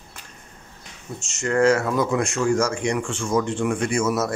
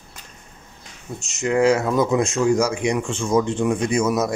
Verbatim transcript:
which uh, I'm not going to show you that again because we've already done a video on that